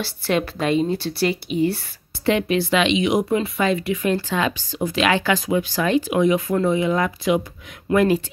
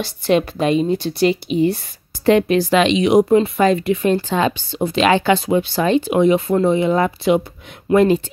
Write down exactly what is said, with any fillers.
First step that you need to take is step is that you open five different tabs of the I C A S website on your phone or your laptop when it